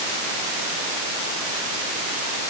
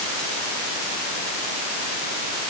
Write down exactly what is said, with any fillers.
(no speech)